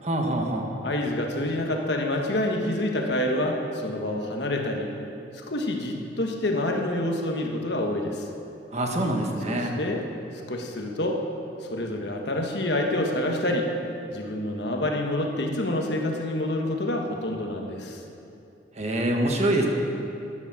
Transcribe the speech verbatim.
はあはあはあ。合図が通じなかったり、間違いに気づいたカエルは、その場を離れたり、少しじっとして周りの様子を見ることが多いです。ああ、そうなんですそしね。て、少しすると、それぞれ新しい相手を探したり、自分の縄張りに戻っていつもの生活に戻ることがほとんどなんです。へえ、面白いです